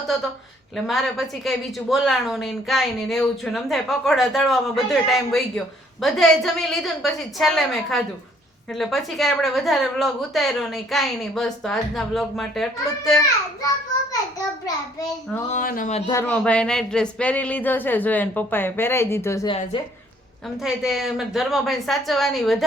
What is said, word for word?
હતો એટલે મારે પછી કઈ બીજું બોલાણું નહીં કાંઈ નહીં એવું છું. એમ થાય પકોડા તળવામાં બધો ટાઈમ વહી ગયો. બધાએ જમી લીધું ને પછી છેલ્લે મેં ખાધું એટલે પછી કાંઈ આપણે વધારે વ્લોગ ઉતાર્યો નહીં કાંઈ નહીં. બસ તો આજના વ્લોગ માટે એટલું જ તે. હા ને અમારા ધર્મભાઈ નાઇટ ડ્રેસ પહેરી લીધો છે. જો એને પપ્પાએ પહેરાવી દીધો છે આજે. એમ થાય તે ધર્મભાઈ સાચવવાની વધારે